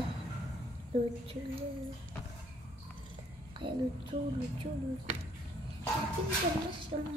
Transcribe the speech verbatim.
lucu kayak lucu lucu lucu tapi